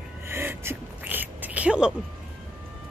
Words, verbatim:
to, to kill him.